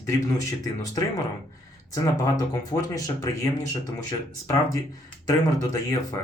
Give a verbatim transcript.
дрібну щетину з тримером, це набагато комфортніше, приємніше, тому що справді тример додає ефект.